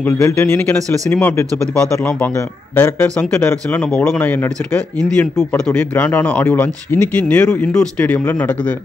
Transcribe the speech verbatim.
உங்கள் வெல்டன் இன்னைக்கான சில சினிமா அப்டேட்ஸை பற்றி பார்த்துடலாம் வாங்க. டைரக்டர் சங்கர் டைரக்ஷனில் நம்ம உலகநாயகன் நடிச்சிருக்க இந்தியன் டூ படத்துடைய கிராண்டான ஆடியோ லான்ச் இன்னைக்கு நேரு இண்டோர் ஸ்டேடியமில் நடக்குது.